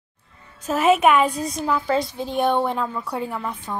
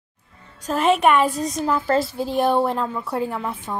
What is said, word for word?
So hey guys, this is my first video and I'm recording on my phone.